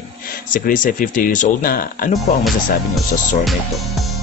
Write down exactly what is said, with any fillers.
Si Chris ay fifty years old na. Ano po ang masasabi niyo sa story na ito?